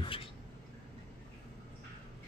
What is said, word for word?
free.